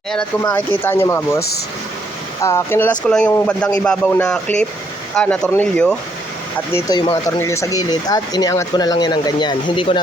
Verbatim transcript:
Ayan, at kung makikita nyo mga boss, uh, kinalas ko lang yung bandang ibabaw na clip, ah, na tornilyo. At dito yung mga tornilyo sa gilid. At iniangat ko na lang yan ng ganyan. Hindi ko na